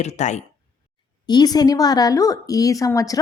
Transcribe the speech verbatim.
నెరవేరుతాయి. ఈ శనివారాలు ఈ సంవత్సరం